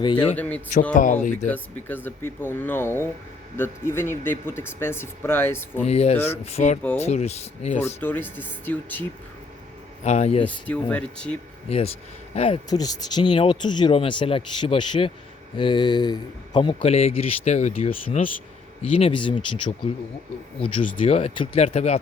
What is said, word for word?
Tell them it's çok normal pahalıydı. Because, because the people know that even if they put expensive price for yes, third for people, tourists, yes. for tourists is still cheap. Ah, yes. It's still ah. very cheap. Yes. Evet, turist için yine otuz euro mesela kişi başı e, Pamukkale'ye girişte ödüyorsunuz. Yine bizim için çok ucuz diyor. Türkler tabii